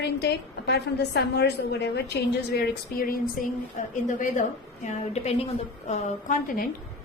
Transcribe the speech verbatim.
intake, apart from the summers or whatever changes we are experiencing uh, in the weather, uh, depending on the uh, continent,